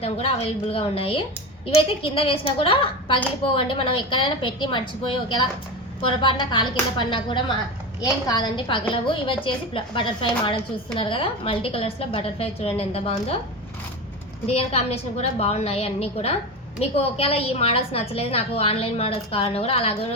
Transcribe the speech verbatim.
కూడా అవైలబుల్గా ఉన్నాయి. ఇవైతే కింద వేసినా కూడా పగిలిపోవండి. మనం ఎక్కడైనా పెట్టి మర్చిపోయి ఒకవేళ పొరపాటున కాలు కింద పడినా కూడా ఏం కాదండి, పగలవు. ఇవి వచ్చేసి బటర్ఫ్లై మోడల్ చూస్తున్నారు కదా, మల్టీ కలర్స్లో బటర్ఫ్లై చూడండి ఎంత బాగుందో. డిజైన్ కాంబినేషన్ కూడా బాగున్నాయి అన్నీ కూడా. మీకు ఒకవేళ ఈ మోడల్స్ నచ్చలేదు, నాకు ఆన్లైన్ మోడల్స్ కావాలన్నా కూడా అలాగే